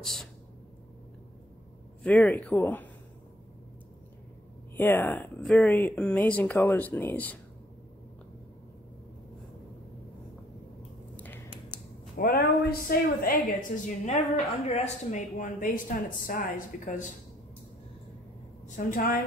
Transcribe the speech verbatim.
It's very cool. Yeah, very amazing colors in these. What I always say with agates is you never underestimate one based on its size, because sometimes